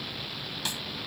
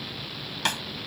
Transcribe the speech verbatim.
(no speech)